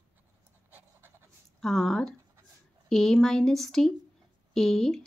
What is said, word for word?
R A minus T, A